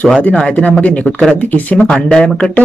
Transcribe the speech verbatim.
ස්වාධීන ආයතනයන් මගින් නිකුත් කරද්දී කිසිම කණ්ඩායමකට